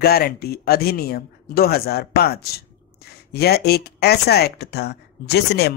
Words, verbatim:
Guarantee अधिनियम दो हज़ार पाँच। यह एक ऐसा एक्ट था जिसने